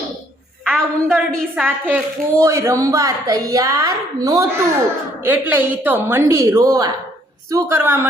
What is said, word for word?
આ ઉંદરડી સાથે કોઈ રમવા તૈયાર નહોતું, એટલે ઈ તો મંડી રોવા. શું કરવા